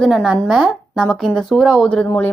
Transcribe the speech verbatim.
நன்மை நமக்கு இந்த சூறா ஓதுறது மூலியமா